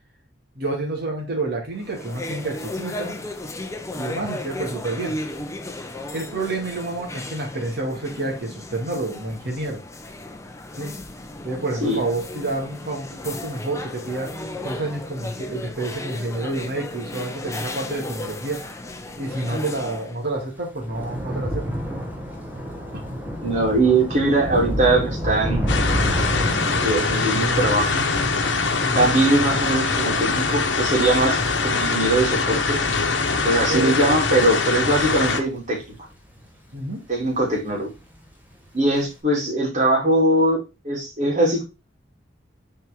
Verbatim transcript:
Yo haciendo solamente lo de la clínica, que es una clínica chiquita. Un caldito de costilla con arena de queso y el juguito, por favor. El problema y lo mamón es que en la experiencia vos te queda que sos tecnólogo, no ingeniero. ¿Sí? Entonces, por ejemplo, para vos tirar un puesto mejor que te pida tres años con experiencia de ingeniero biomédico y solamente en una parte de tecnología, y si no te la, no te la aceptas, pues no, no te la aceptas. No, y es que mira, ahorita están haciendo un trabajo. También más o menos como que tipo que sería más como ingeniero de soporte, pues así le llaman, pero, pero es básicamente un técnico, uh-huh. técnico tecnólogo. Y es, pues, el trabajo es, es así